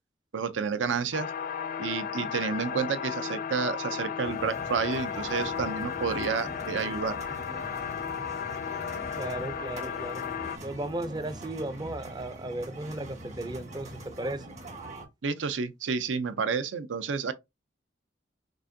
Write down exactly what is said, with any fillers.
pues obtener ganancias y, y teniendo en cuenta que se acerca, se acerca el Black Friday, entonces eso también nos podría eh, ayudar. Claro, claro, claro. Pues vamos a hacer así, vamos a, a vernos en la cafetería entonces, ¿te parece? Listo, sí, sí, sí, me parece. Entonces,